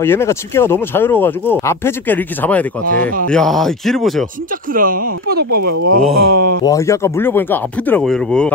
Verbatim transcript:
얘네가 집게가 너무 자유로워가지고 앞에 집게를 이렇게 잡아야 될 것 같아. 아. 이야, 이 길을 보세요. 진짜 크다. 혓바닥 봐봐요. 와. 와, 와, 이게 아까 물려보니까 아프더라고요, 여러분.